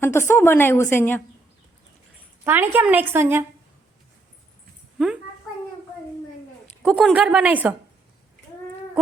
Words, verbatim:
અને તો શું બનાવ્યું છે અહીંયા? પાણી કેમ નાખશો અહીંયા? હમ કુકુન ઘર બનાવીશો?